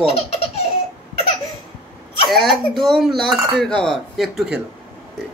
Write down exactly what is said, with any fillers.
বল একদম লাস্টের খাবার একটু খেলো।